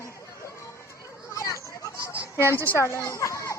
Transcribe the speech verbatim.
हे आमची शाळा आहे.